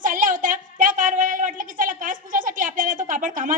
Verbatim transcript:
चालला होता त्या कारवाल्याला वाटलं की चला कास पूजासाठी आपल्याला तो कापड कामात